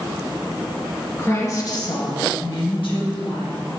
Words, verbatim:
Christ saw into life.